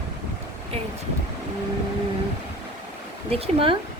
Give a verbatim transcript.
এই দেখি মা